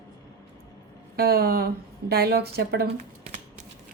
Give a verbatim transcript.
dialogues చెప్పడం,